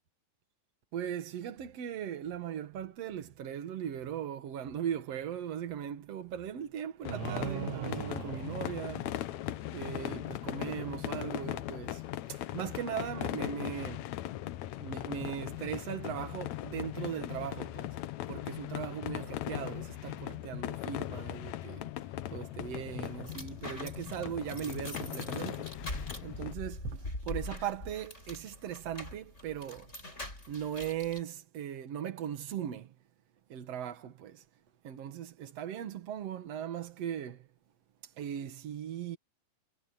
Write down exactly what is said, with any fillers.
Pues fíjate que la mayor parte del estrés lo libero jugando videojuegos, básicamente, o perdiendo el tiempo en la tarde, a veces voy con mi novia, eh, y pues comemos o algo, y pues más que nada me, me, me, me estresa el trabajo dentro del trabajo, pues, porque es un trabajo muy ajetreado, es estar corteando firmas, de que todo esté bien, así, pero ya que salgo ya me libero completamente. Entonces, por esa parte es estresante, pero no es, eh, no me consume el trabajo, pues. Entonces, está bien, supongo, nada más que eh, sí.